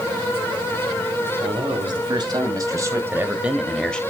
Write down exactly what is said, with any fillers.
Hello, it was the first time Mister Swift had ever been in an airship.